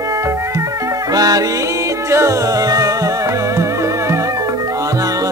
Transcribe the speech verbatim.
Barijo